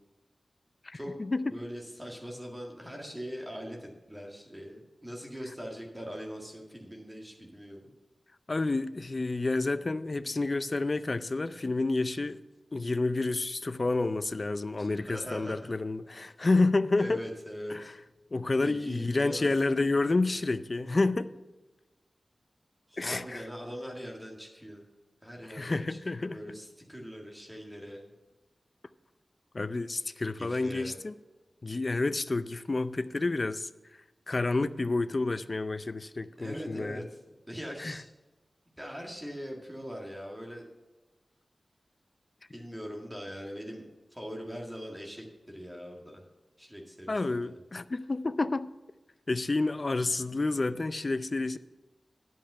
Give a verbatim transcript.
Çok böyle saçma sapan her şeye alet ettiler şeyi. Nasıl gösterecekler animasyon filminde hiç bilmiyorum. Abi e, ya zaten hepsini göstermeye kalksalar filmin yaşı yirmi bir üstü falan olması lazım Amerika standartlarında. Evet, evet. O kadar Peki iğrenç Jonas, yerlerde gördüm ki Shrek'i. harbiden ha, adam her yerden çıkıyor. Her yerden çıkıyor. Böyle stickerları, şeyleri. Abi sticker'ı falan Gifleri. geçtim. Gi- Evet işte o GIF muhabbetleri biraz karanlık bir boyuta ulaşmaya başladı Shrek Evet, konusunda ya. evet. Ya, ş- ya her şeyi yapıyorlar ya. Öyle bilmiyorum da yani benim favorim her zaman eşektir ya orada. Shrek Abi serisinde. eşeğin arsızlığı zaten Shrek serisi